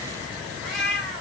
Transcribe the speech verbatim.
(no speech)